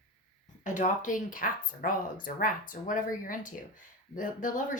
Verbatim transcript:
adopting cats or dogs or rats or whatever you're into. The, the lovers